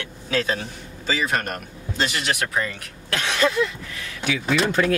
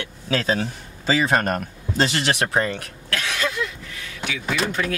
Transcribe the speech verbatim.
Nathan, put your phone down. This is just a prank. Dude, we've been putting it